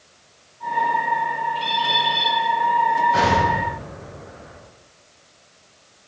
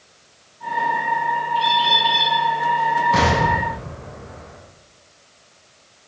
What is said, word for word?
(no speech)